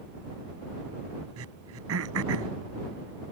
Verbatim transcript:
(no speech)